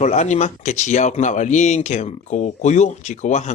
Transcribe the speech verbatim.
Sol anima que chiaok nabalin que cocuyu chicoajan